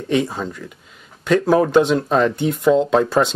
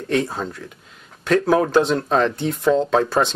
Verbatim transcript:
eight hundred. Pit mode doesn't uh, default by pressing